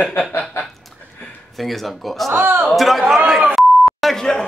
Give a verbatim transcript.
Thing is, I've got. Oh! Did I? Did I make?